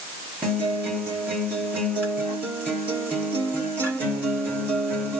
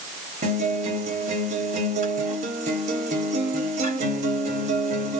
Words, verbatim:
(no speech)